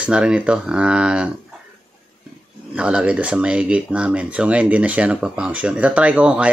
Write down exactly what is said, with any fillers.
na rin ito. Uh, nakalagay doon sa may gate namin. So ngayon hindi na siya nagpa-function. Ito try ko kung kaya